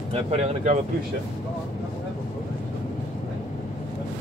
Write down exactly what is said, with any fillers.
Yeah, Paddy, I'm going to grab a blue shirt.